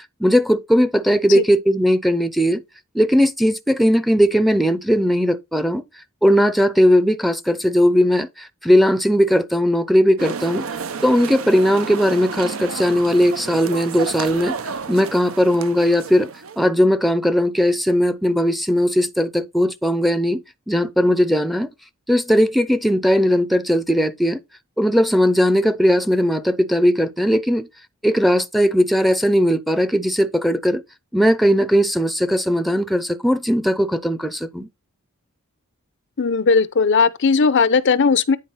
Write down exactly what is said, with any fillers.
मुझे खुद को भी पता है कि जी। देखिए ये चीज़ नहीं करनी चाहिए, लेकिन इस चीज़ पे कहीं न कहीं देखिए मैं नियंत्रण नहीं रख पा रहा हूँ और ना चाहते हुए भी ख़ासकर से जो भी मैं फ्रीलांसिंग भी करता हूँ, नौकरी भी करता हूँ, तो उनके परिणाम के बारे में ख़ासकर से आने वाले एक साल में, दो साल में मैं कहाँ पर होऊँगा या फिर आज जो मैं काम कर रहा हूँ, क्या इससे मैं अपने भविष्य में उस स्तर तक पहुँच पाऊँगा या नहीं, जहाँ पर मुझे जाना है। तो इस तरीके की चिंताएँ निरंतर चलती रहती हैं और मतलब समझाने का प्रयास मेरे माता-पिता भी करते हैं, लेकिन एक रास्ता, एक विचार ऐसा नहीं मिल पा रहा कि जिसे पकड़कर मैं कहीं न कहीं इस समस्या का समाधान कर सकूँ और चिंता को ख़त्म कर सकूँ। हुँ, बिल्कुल, आपकी जो हालत है ना उसमें